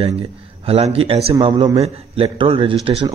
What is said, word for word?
जाएंगे। हालांकि ऐसे मामलों में इलेक्टोरल रजिस्ट्रेशन